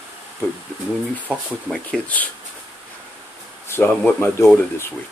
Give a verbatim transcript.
but when you fuck with my kids. So I'm with my daughter this week.